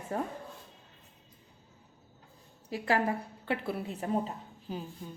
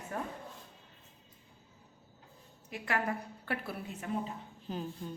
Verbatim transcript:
एक कांदा कट करून घ्यायचा मोठा.